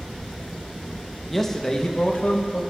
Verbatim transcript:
Yesterday he brought home